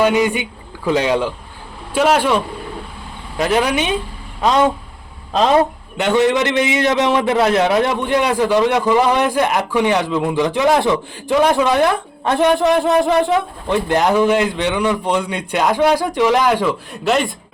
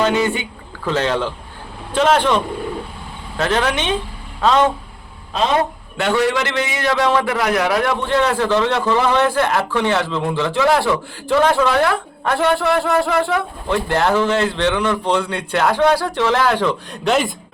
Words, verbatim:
বানিয়েছি, খুলে গেল। চলে আসো রাজা রানী, আও আও। দেখো এইবারই বেরিয়ে যাবে আমাদের রাজা। রাজা বুঝে গেছে দরজা খোলা হয়েছে, এক্ষুনি আসবে বন্ধুরা। চলে আসো চলে আসো রাজা, আসো আসো আসো আসো আসো। ওই দেখো গাইস বেরোনোর পোজ নিচ্ছে, আসো আসো চলে আসো গাইস।